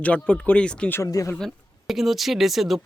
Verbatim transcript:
জটপট করে স্ক্রিনশট দিয়ে ফেলবেন। কিন্তু হচ্ছে ড্রেসের